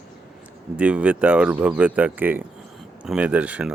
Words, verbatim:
दिव्यता और भव्यता के हमें दर्शन